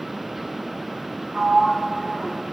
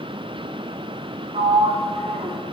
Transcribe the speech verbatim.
(no speech)